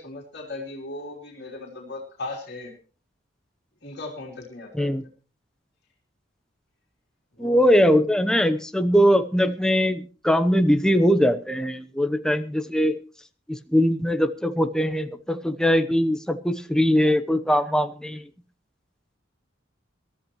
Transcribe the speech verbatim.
समझता था कि वो भी मेरे मतलब बहुत खास है, उनका फोन तक नहीं आता। हम्म। वो या होता है ना, सब अपने अपने काम में बिजी हो जाते हैं वो द टाइम। जैसे स्कूल में जब तक होते हैं तब तक तो क्या है कि सब कुछ फ्री है, कोई काम वाम नहीं।